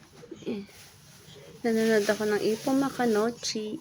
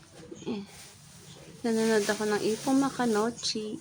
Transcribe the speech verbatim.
Nanonood ako ng Ipong Makanochi.